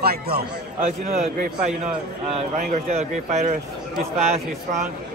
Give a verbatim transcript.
fight go? Uh, you know, a great fight. You know, uh, Ryan Garcia, a great fighter. He's fast, he's strong.